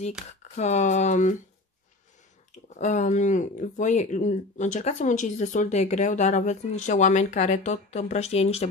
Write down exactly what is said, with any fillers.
zic că um, voi încercați să munciți destul de greu, dar aveți niște oameni care tot împrăștie niște